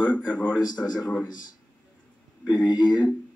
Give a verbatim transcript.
Errores tras errores. Viví